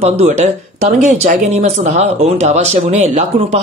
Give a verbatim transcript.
පන්දුවට තරගයේ ජය ගැනීම සඳහා ඔවුන්ට අවශ්‍ය වුණේ ලකුණු